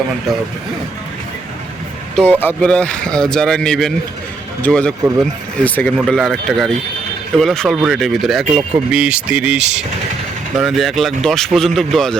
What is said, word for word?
তেমনটা হবে। তো আপনারা যারা নেবেন যোগাযোগ করবেন। এই সেকেন্ড মডেলে আর একটা গাড়ি, এগুলো স্বল্প রেটের ভিতরে এক লক্ষ বিশ তিরিশ ধরেন যে এক লাখ দশ পর্যন্ত দেওয়া যায়।